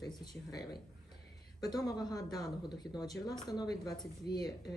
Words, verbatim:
тисячі гривень. Питома вага даного дохідного джерела становить двадцять дві